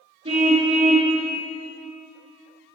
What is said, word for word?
(no speech)